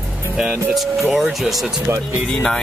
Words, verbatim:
and it's gorgeous. It's about eighty-nine